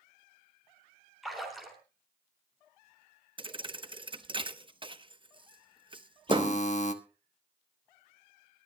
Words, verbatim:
(no speech)